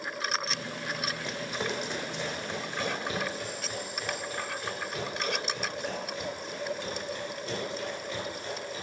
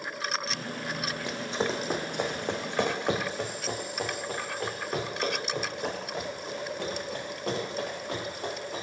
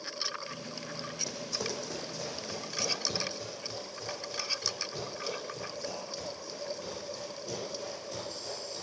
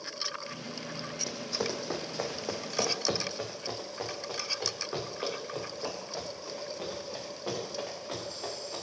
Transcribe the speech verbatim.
(no speech)